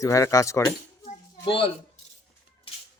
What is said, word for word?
তুই ভাইরা কাজ করে বল